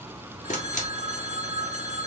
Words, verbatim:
(no speech)